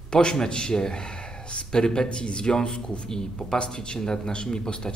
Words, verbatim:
pośmiać się z perypetii związków i popastwić się nad naszymi postaciami.